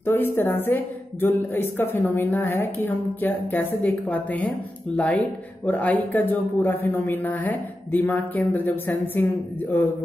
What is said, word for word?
तो इस तरह से जो इसका फिनोमेना है कि हम क्या कैसे देख पाते हैं, लाइट और आई का जो पूरा फिनोमेना है दिमाग के अंदर जब सेंसिंग